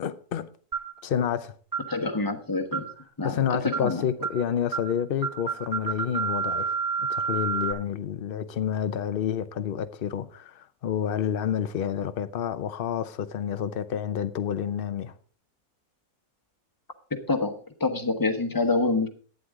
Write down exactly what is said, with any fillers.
صناعة أتفق معك صديقي. نعم صناعة أتفق معك. البلاستيك يعني يا صديقي توفر ملايين الوظائف. تقليل يعني الاعتماد عليه قد يؤثر على العمل في هذا القطاع، وخاصة يا صديقي عند الدول النامية. بالطبع بالطبع صديقي ياسين، فهذا هو المشكل.